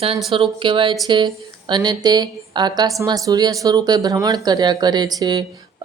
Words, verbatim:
ચાંદ સ્વરૂપ કહેવાય છે અને તે આકાશમાં સૂર્ય સ્વરૂપે ભ્રમણ કર્યા કરે છે.